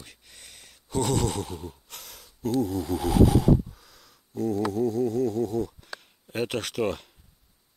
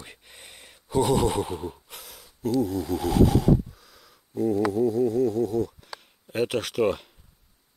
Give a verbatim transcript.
qui. Uh, uh, uh, uh, uh, uh. Это что?